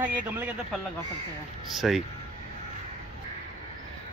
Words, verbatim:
ये गमले के अंदर फल लगा सकते हैं। सही।